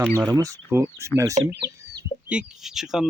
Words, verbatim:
insanlarımız bu mevsimin ilk çıkan